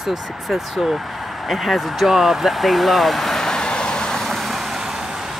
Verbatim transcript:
so successful and has a job that they love.